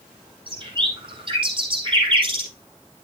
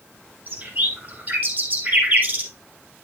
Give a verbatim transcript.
(no speech)